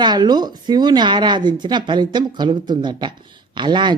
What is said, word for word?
వాళ్ళు శివుని ఆరాధించిన ఫలితం కలుగుతుందట. అలాగే